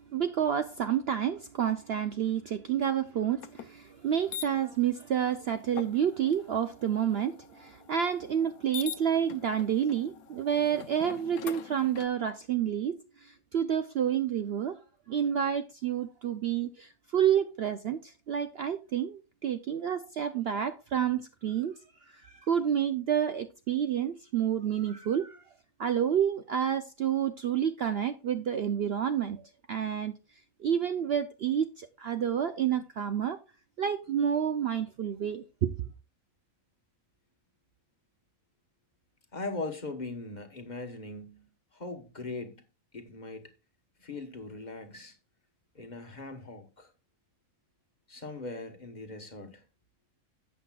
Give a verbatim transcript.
Because sometimes constantly checking our phones makes us miss the subtle beauty of the moment. And in a place like Dandeli, where everything from the rustling leaves to the flowing river invites you to be fully present, like I think taking a step back from screens could make the experience more meaningful, allowing us to truly connect with the environment and even with each other in a calmer, like more mindful way. I've also been uh, imagining how great it might feel to relax in a hammock somewhere in the resort,